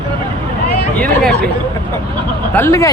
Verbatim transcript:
இருங்க, தள்ளுங்க.